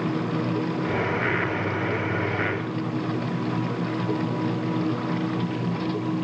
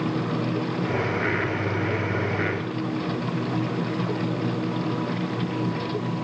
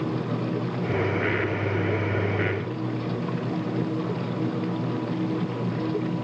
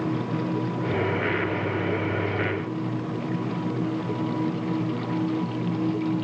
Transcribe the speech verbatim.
(no speech)